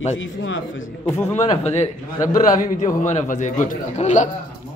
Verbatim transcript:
Ifuma fazer. Ufuma na fazer. Rabbi Rafi miti ufuma na fazer. Good.